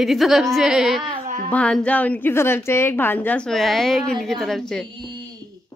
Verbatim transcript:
मेरी तरफ से भांजा, उनकी तरफ से एक भांजा सोया है एक इनकी तरफ से।